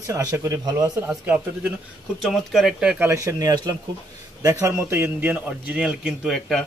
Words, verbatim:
আশা করি ভালো আছেন। আজকে আপনাদের জন্য খুব চমৎকার একটা কালেকশন নিয়ে আসলাম, খুব দেখার মতো ইন্ডিয়ান অরিজিনাল কিন্তু একটা